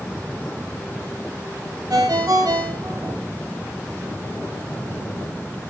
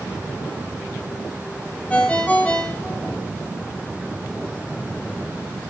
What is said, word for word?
(no speech)